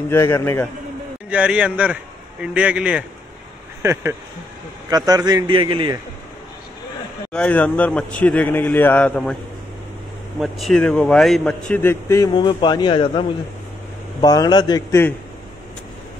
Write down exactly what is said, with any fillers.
Enjoy करने का। जा रही है अंदर इंडिया के लिए कतर से इंडिया के लिए। गाइस अंदर मच्छी देखने के लिए आया था मैं। मच्छी देखो भाई, मच्छी देखते ही मुंह में पानी आ जाता मुझे, बांगड़ा देखते ही।